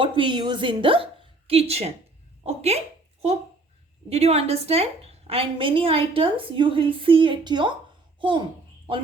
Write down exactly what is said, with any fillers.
what we use in the kitchen. Okay, hope did you understand? And many items you will see at your home.